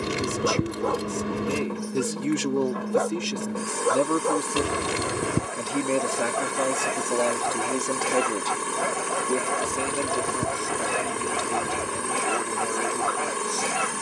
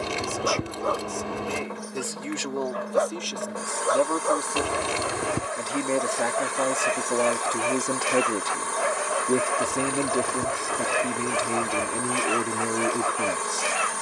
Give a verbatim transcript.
his, his usual facetiousness never posted, and he made a sacrifice of his life to his integrity with the same indifference that he maintained in any ordinary occurrence.